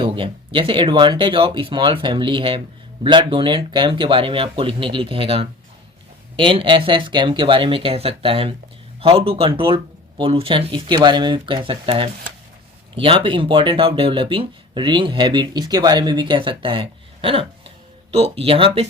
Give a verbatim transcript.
हो गया। जैसे एडवांटेज ऑफ स्मॉल फैमिली है, ब्लड डोनेट कैंप के बारे में आपको लिखने के लिए कहेगा, एन एस एस कैंप के बारे में कह सकता है, हाउ टू कंट्रोल पोल्यूशन इसके बारे में भी कह सकता है, यहाँ पे important of developing reading habit इसके बारे में भी कह सकता है, है ना। तो यहाँ पे